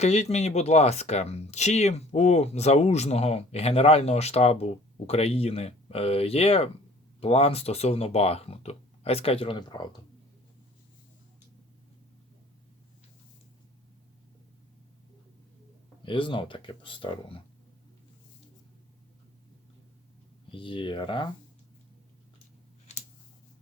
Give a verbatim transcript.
Скажіть мені, будь ласка, чи у Залужного і Генерального штабу України е, є план стосовно Бахмуту? Хай скажуть про неправду. І знов таки по-старому. Єра.